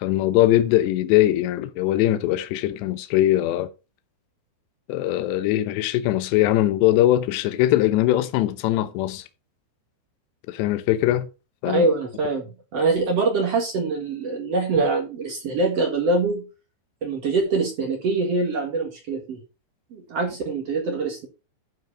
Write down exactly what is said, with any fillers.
فالموضوع بيبدأ يضايق. يعني هو ليه ما تبقاش في شركة مصرية؟ آه ليه ما فيش شركة مصرية عاملة الموضوع دوت، والشركات الأجنبية أصلا بتصنع في مصر؟ أنت فاهم الفكرة؟ ف ايوه انا فاهم. انا برضه انا حاسس ان ال- ان احنا الاستهلاك اغلبه المنتجات الاستهلاكيه هي اللي عندنا مشكله فيها، عكس المنتجات الغير استهلاكيه.